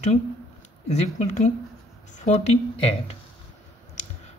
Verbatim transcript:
two is equal to forty-eight.